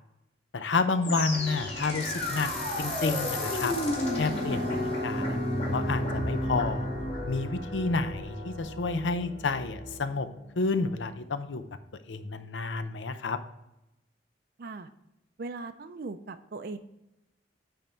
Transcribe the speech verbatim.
แต่ถ้าบางวันน่ะ ถ้ารู้สึกหนักจริง ๆ อะนะครับ แค่เปลี่ยนบรรยากาศอะก็อาจจะไม่พอ มีวิธีไหนที่จะช่วยให้ใจอะสงบขึ้น เวลาที่ต้องอยู่กับตัวเองนาน ๆ ไหมอะครับ? ค่ะ เวลาต้องอยู่กับตัวเอง